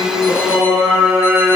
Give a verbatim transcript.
(no speech)